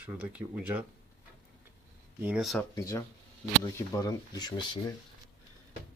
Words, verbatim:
Şuradaki uca iğne saplayacağım. Buradaki barın düşmesini